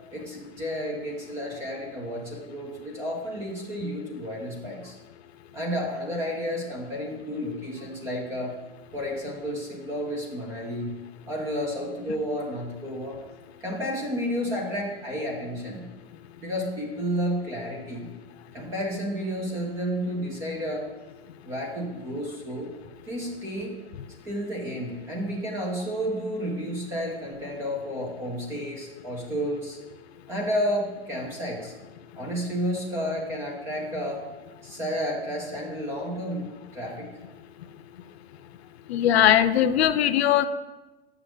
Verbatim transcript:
It's, it gets shared in the WhatsApp groups, which often leads to huge violence spikes. And uh, another idea is comparing two locations, like, uh, for example, Simla with Manali or uh, South Goa or North Goa. Comparison videos attract eye attention because people love clarity. Comparison videos help them to decide uh, where to go, so they stay till the end. And we can also do review style content of uh, homestays, hostels, and uh, campsites. Honest reviews uh, can attract uh, sa- trust and long term traffic. Yeah, and review videos